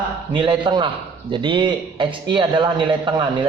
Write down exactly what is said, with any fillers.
nilai tengah. Jadi X I adalah nilai tengah. Nilai